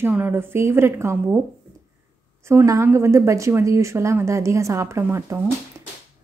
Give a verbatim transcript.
அவனோட favourite combo. So நாங்கள் வந்து பஜ்ஜி வந்து யூஸ்வலாக வந்து அதிகம் சாப்பிட மாட்டோம்.